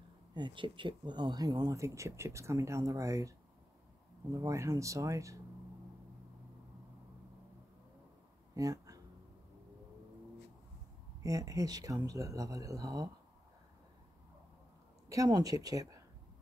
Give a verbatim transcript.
Yeah, Chip Chip, oh hang on, I think Chip Chip's coming down the road. On the right hand side. Yeah. Yeah, here she comes, look, love her little heart. Come on, Chip Chip.